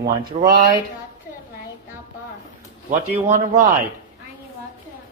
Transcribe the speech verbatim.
Want to ride? I want to ride the bus. What do you want to ride?